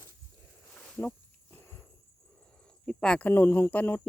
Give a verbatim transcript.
นกนี่ป่าขนุนของป้านุช